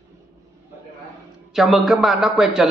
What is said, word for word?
Chào mừng các bạn đã quay trở lại